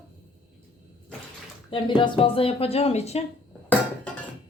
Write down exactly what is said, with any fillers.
Ben biraz fazla yapacağım için